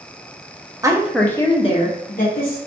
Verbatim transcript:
I have heard here and there that this